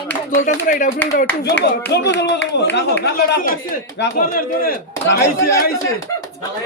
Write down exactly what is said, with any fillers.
জলটা তো এটা উপরে উঠাও একটু জলবো জলবো জলবো রাখো রাখো রাখো রাখো আইছে আইছে